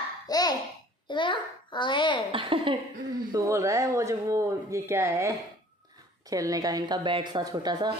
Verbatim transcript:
ए, तो बोल रहा है वो जो वो ये क्या है खेलने का इनका बैट सा छोटा सा,